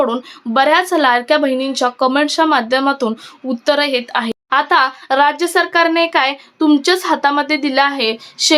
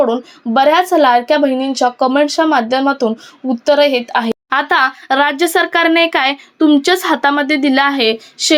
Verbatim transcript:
बऱ्याच लाडक्या बहिणींच्या कमेंट्सच्या माध्यमातून उत्तर येत आहेत। आता राज्य सरकारने काय तुमच्याच हातामध्ये दिलं आहे।